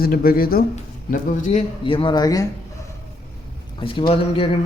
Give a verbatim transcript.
नब्बे गए तो नब्बे बच गए, ये हमारा आ गया। इसके बाद हम क्या करना